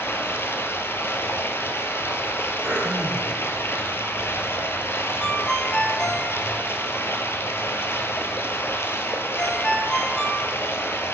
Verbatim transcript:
(no speech)